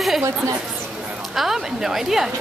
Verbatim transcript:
What's next? Um, no idea.